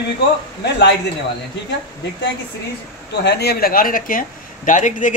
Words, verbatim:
TV को में light देने वाले हैं। ठीक है, देखते हैं कि सीरीज तो है नहीं, अभी लगा नहीं रखे हैं, डायरेक्ट देके